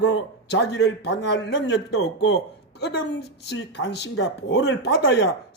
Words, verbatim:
자기를 방어할 능력도 없고 끝없이 관심과 보호를 받아야